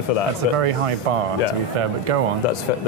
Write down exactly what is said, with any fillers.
for that. That's a very high bar, yeah. to be fair, but go on. That's